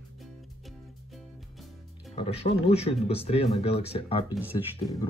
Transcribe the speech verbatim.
Хорошо, но чуть быстрее на Galaxy А пятьдесят четыре.